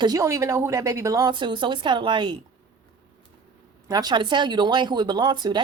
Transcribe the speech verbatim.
Because you don't even know who that baby belongs to. So it's kind of like, I'm trying to tell you, the one who it belongs to, that